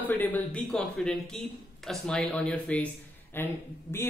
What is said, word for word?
comfortable, be confident, keep a smile on your face, and be